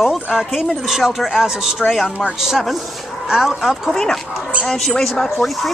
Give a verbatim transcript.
Uh, came into the shelter as a stray on March seventh out of Covina, and she weighs about forty-three